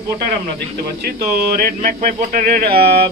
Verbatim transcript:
Potter আমরা দেখতে পাচ্ছি। তো রেড ম্যাকপাই পোটারের